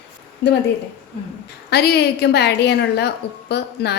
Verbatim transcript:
ഇത് മതിയല്ലേ? അരി വേവിക്കുമ്പോൾ ആഡ് ചെയ്യാനുള്ള ഉപ്പ് നാല്